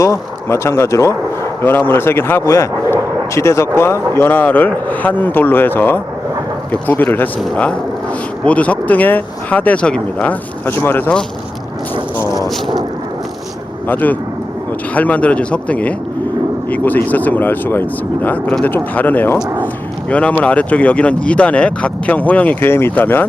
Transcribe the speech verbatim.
마찬가지로 연화문을 새긴 하부에 지대석과 연화를 한 돌로 해서 이렇게 구비를 했습니다. 모두 석등의 하대석입니다. 다시 말해서 어, 아주 잘 만들어진 석등이 이곳에 있었음을 알 수가 있습니다. 그런데 좀 다르네요. 연화문 아래쪽에 여기는 이 단의 각형 호형의 궤임이 있다면